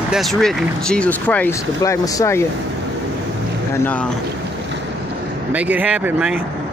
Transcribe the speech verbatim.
that's written, Jesus Christ, the Black Messiah. And uh, make it happen, man.